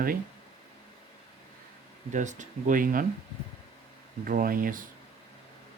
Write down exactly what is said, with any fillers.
just going on drawing is